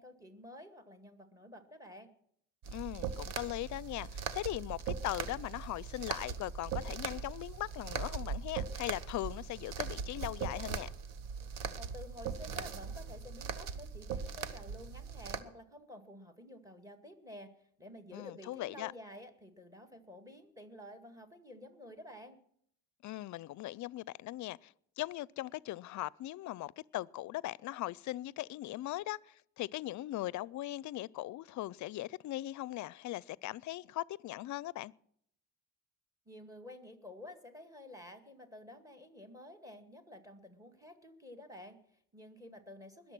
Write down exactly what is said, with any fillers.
câu chuyện mới hoặc là nhân vật nổi bật đó bạn. Ừm, cũng có lý đó nha. Thế thì một cái từ đó mà nó hồi sinh lại rồi còn có thể nhanh chóng biến mất lần nữa không bạn ha? Hay là thường nó sẽ giữ cái vị trí lâu dài hơn nè? Một từ hồi sinh á, vẫn có thể sẽ biến mất nếu chỉ có cái là lưu ngắn hạn hoặc là không còn phù hợp với nhu cầu giao tiếp nè. Để mà giữ được Ừm, vị thú trí vị lâu đó. dài á, thì từ đó phải phổ biến, tiện lợi và hợp với nhiều nhóm người đó bạn. Ừm, mình cũng nghĩ giống như bạn đó nha. Giống như trong cái trường hợp nếu mà một cái từ cũ đó bạn, nó hồi sinh với cái ý nghĩa mới đó, thì cái những người đã quen cái nghĩa cũ thường sẽ dễ thích nghi hay không nè? Hay là sẽ cảm thấy khó tiếp nhận hơn á bạn? Nhiều người quen nghĩa cũ á, sẽ thấy hơi lạ khi mà từ đó mang ý nghĩa mới nè, nhất là trong tình huống khác trước kia đó bạn. Nhưng khi mà từ này xuất hiện